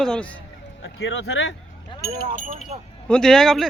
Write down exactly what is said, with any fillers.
कोणते आहे का आपले?